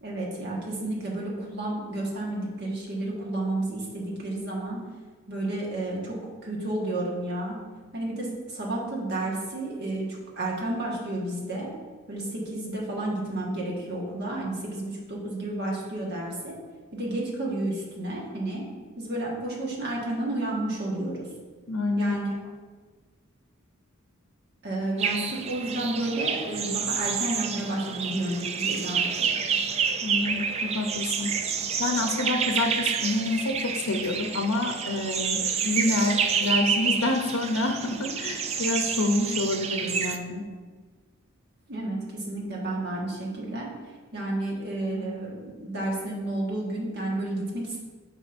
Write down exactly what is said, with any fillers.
Evet ya, kesinlikle böyle kullan göstermedikleri şeyleri kullanmamızı istedikleri zaman böyle e, çok kötü oluyorum ya. Hani bir de sabah da dersi e, çok erken başlıyor bizde. Böyle sekizde falan gitmem gerekiyor okula. Hani sekiz buçuk dokuz gibi başlıyor dersi. Bir de geç kalıyor üstüne. Hani biz böyle boş boşuna erkenden uyanmış oluyoruz. Aynen. Yani e, yani sırf o yüzden böyle e, daha erken yapmaya başladım bir önceki yıllarda. Hmm, çok haklısın. Ben aslında pazartesi günü mesela çok seviyordum ama e, lineer dersimizden sonra biraz soğumuş olabilirim yani. Evet, kesinlikle ben de aynı şekilde. Yani e, derslerin olduğu gün yani böyle gitmek